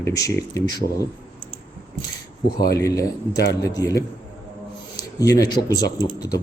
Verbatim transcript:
Bir şey eklemiş olalım. Bu haliyle derle diyelim. Yine çok uzak noktada